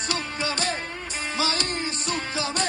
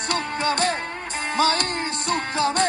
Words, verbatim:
Súcame, maíz, súcame.